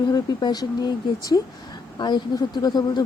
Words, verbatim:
এভাবে প্রিপারেশন নিয়ে গেছি। আর এখানে সত্যি কথা বলতে